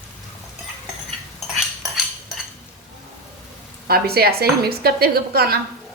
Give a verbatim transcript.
अब इसे ऐसे ही मिक्स करते हुए पकाना।